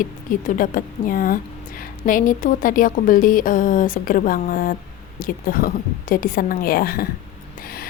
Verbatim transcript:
gitu dapatnya. Nah ini tuh tadi aku beli uh, seger banget gitu jadi seneng ya.